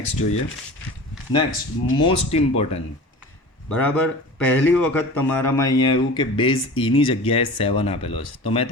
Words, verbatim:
Next જોઈએ. Next most important, બરાબર, પહેલી વખત તમારામાં અહીંયા એવું કે બેઝ ઈની જગ્યાએ સેવન આપેલો છે, તો મેં